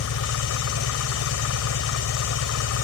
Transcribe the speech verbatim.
(no speech)